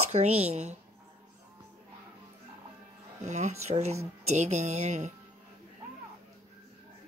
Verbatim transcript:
screen. Monster just digging in.